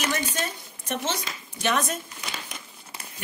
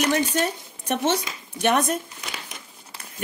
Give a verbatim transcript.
element से, suppose जहां से